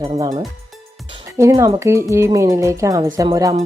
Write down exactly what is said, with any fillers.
ചേർന്നതാണ്. ഇനി നമുക്ക് ഈ മീനിലേക്ക് ആവശ്യം ഒരു